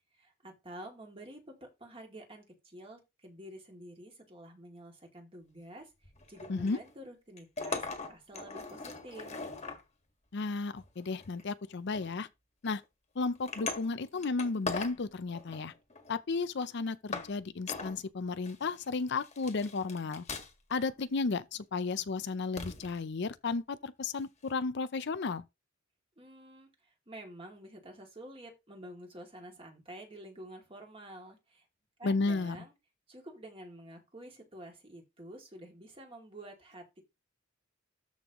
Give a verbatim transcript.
Atau memberi pe penghargaan kecil ke diri sendiri setelah menyelesaikan tugas juga Mhm. membantu rutinitas terasa lebih positif. Nah, oke deh, nanti aku coba ya. Nah, kelompok dukungan itu memang membantu ternyata ya. Tapi suasana kerja di instansi pemerintah sering kaku dan formal. Ada triknya nggak supaya suasana lebih cair tanpa terkesan kurang profesional? Hmm, memang bisa terasa sulit membangun suasana santai di lingkungan formal. Benar. Kadang, cukup dengan mengakui situasi itu sudah bisa membuat hati